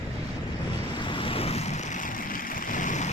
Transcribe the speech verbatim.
(no speech)